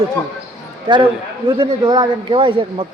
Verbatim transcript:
ત્યારે યુદ્ધની દોરાન એમ કહેવાય છે કે